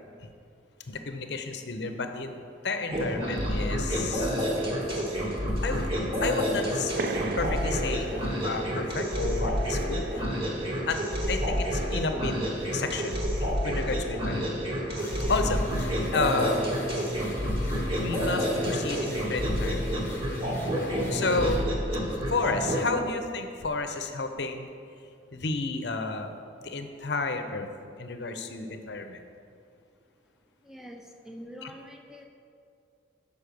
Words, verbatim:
the communication is still there, but the entire environment is, I I would not s- perfectly say uh, perfect or peaceful, and I think it's in a mid section with regards to environment. Also, um, we must proceed into predator. So, forests. How do you think forest is helping the uh, the entire Earth in regards to environment? Yes, environment is